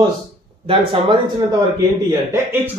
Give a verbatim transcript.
దానికి సంబంధించినంత వరకు ఏంటి అంటే h